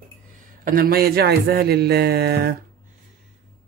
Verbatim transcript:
انا الميه دي عايزاها لل